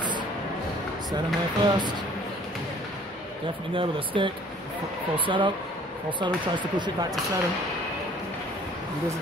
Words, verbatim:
Set him there first. Definitely there with a stick. Full setup. Full setup tries to push it back to seven. He doesn't